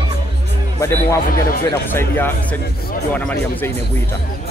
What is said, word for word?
badde muwanvu ngenda kugenda kusaidia Yohana Maria Mzee ne buyita.